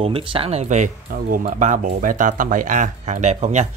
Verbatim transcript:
Bộ mic sáng nay về nó gồm ba bộ Beta tám mươi bảy A hàng đẹp không nha.